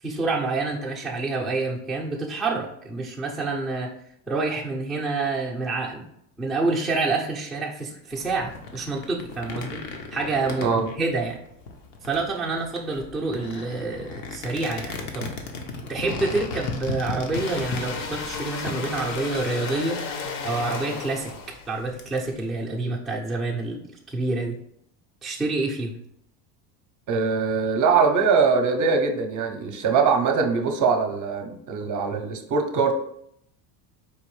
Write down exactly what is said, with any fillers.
في سرعة معينة انت ماشي عليها واي مكان بتتحرك، مش مثلا رايح من هنا من ع... من اول الشارع لاخر الشارع في في ساعة، مش منطقي، فاهم قصدي؟ حاجة اه مجهدة يعني. فلا طبعا انا افضل الطرق ال- السريعة يعني. طب تحب تركب عربية؟ يعني لو تختار تشتري مثلا ما بين عربية رياضية او عربية كلاسيك، العربيات الكلاسيك اللي هي القديمة بتاعت زمان الكبيرة دي، تشتري ايه فيهم؟ آه، لا، عربية رياضية جدا. يعني الشباب عامة بيبصوا على ال ال على السبورت كار.